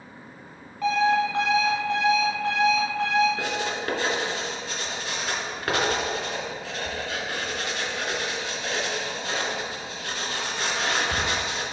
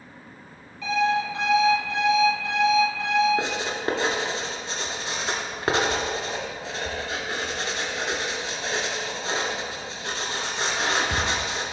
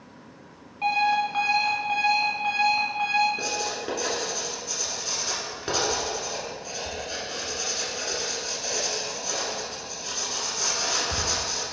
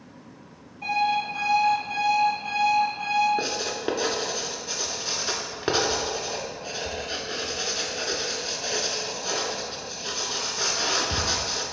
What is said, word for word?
(no speech)